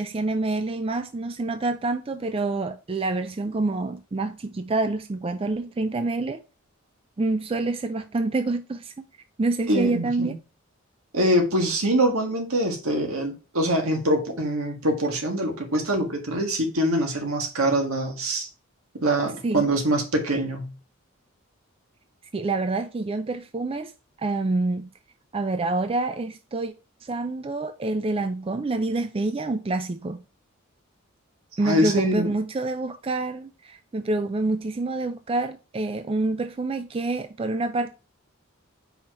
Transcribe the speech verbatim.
cien mililitros y más no se nota tanto, pero la versión como más chiquita de los cincuenta a los treinta mililitros mm, suele ser bastante costosa. No sé si ella también. Eh, pues sí, normalmente, este, o sea, en, propo- en proporción de lo que cuesta lo que trae, sí tienden a ser más caras las, la, cuando Sí, es más pequeño. sí, la verdad es que yo en perfumes, em, a ver, ahora estoy usando el de Lancôme, La vida es bella, un clásico. Me Ah, preocupé ese, mucho de buscar, me preocupé muchísimo de buscar eh, un perfume que por una parte